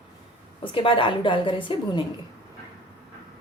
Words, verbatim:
उसके बाद आलू डालकर इसे भूनेंगे।